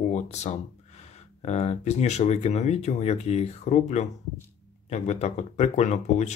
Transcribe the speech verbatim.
От сам. Пізніше викину відео, як я їх роблю. Якби так от прикольно виходить.